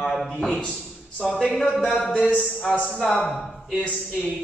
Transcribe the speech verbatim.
uh, D H. So take note that this uh, slab is a